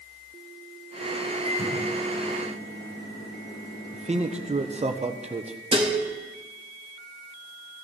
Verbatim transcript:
The phoenix drew itself up to its